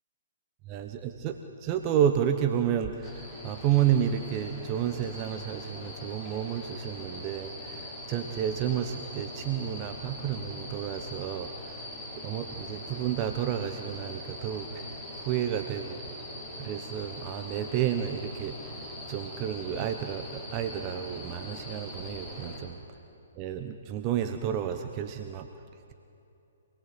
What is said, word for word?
네. 저 저 저도 돌이켜 보면 아 부모님이 이렇게 좋은 세상을 살 수 있는 좋은 몸을 주셨는데 저 제 젊었을 때 친구나 밖으로 너무 돌아서 어머 이제 두 분 다 돌아가시고 나니까 더욱 후회가 되고 그래서 '아 내 대에는 이렇게 좀 그런 그 아이들하 아이들하고 많은 시간을 보내겠구나.' 좀 예 중동에서 돌아와서 결심하고